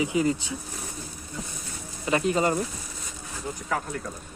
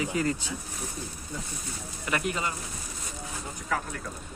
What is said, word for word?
দেখিয়ে দিচ্ছি। এটা কি কালার ভাই? এটা হচ্ছে কাঠালি কালার।